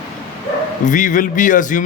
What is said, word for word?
we will be assuming